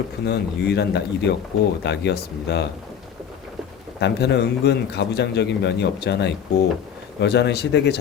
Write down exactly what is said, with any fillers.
골프는 유일한 일이었고 낙이었습니다. 남편은 은근 가부장적인 면이 없지 않아 있고 여자는 시댁의